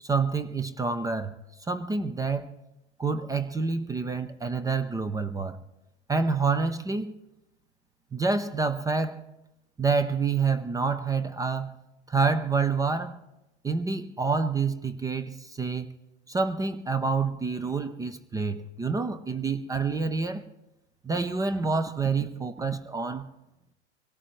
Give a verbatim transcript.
something stronger, something that could actually prevent another global war. And honestly, just the fact that we have not had a third world war in the all these decades say something about the role is played. You know, in the earlier year, the U N was very focused on